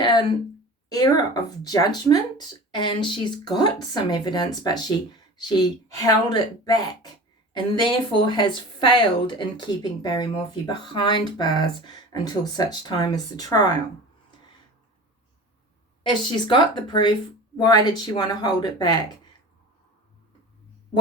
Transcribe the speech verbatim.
an era of judgment, and she's got some evidence, but she she held it back and therefore has failed in keeping Barry Morphy behind bars until such time as the trial. If she's got the proof, why did she want to hold it back?